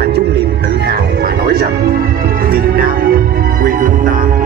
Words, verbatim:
Dung niềm tự hào mà nói rằng Việt Nam quê hương ta